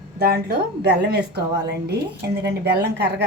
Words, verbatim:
దాంట్లో బెల్లం వేసుకోవాలండి, ఎందుకంటే బెల్లం కరగ